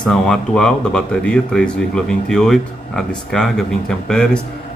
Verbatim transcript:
A atual da bateria três vírgula vinte e oito, a descarga vinte amperes,